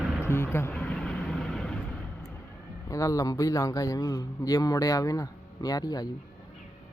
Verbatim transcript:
ठीक है ਇਹਦਾ ਲੰਬਾ ਹੀ ਲਾਂਘਾ ਜਮੀ ਜੇ ਮੁੜੇ ਆਵੇ ਨਾ ਨਿਆਰੀ ਆ ਜੂ।